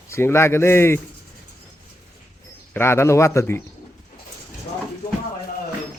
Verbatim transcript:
शेंग लागले राधाला वाता ती